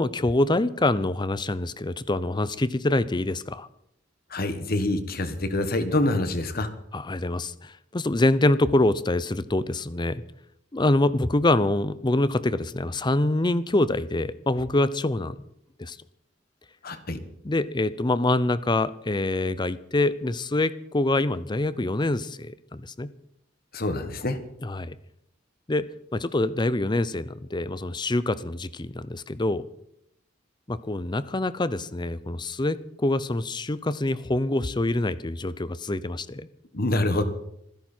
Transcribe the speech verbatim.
まあ、兄弟間のお話なんですけど、ちょっとあのお話聞いていただいていいですか？はい、ぜひ聞かせてください。どんな話ですか？あ、ありがとうございます。ま、ちょっと前提のところをお伝えするとですね、ま、あの、ま、僕があの、僕の家庭がですね、あのさんにん兄弟で、ま、僕が長男ですと。はい。で、えっと、ま、真ん中、ええ、がいて、で、末っ子が今大学よねん生なんですね。そうなんですね。はい。で、ま、ちょっと大学よねん生なんで、ま、その就活の時期なんですけど、ま、こうなかなかですね、この末っ子がその就活に本腰を入れないという状況が続いてまして。なるほど。